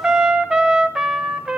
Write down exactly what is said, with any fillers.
(no speech)